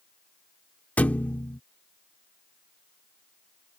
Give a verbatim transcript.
(no speech)